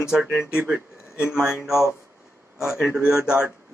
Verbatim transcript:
uncertainty in mind of uh, interviewer that